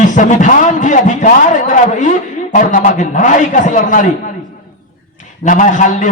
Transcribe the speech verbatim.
संविधान की अधिकार और नमागे लड़ाई कस लड़नारी नमा खाली